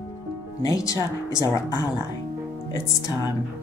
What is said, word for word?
Nature is our ally. It's time